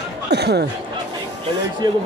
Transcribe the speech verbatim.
Ele chega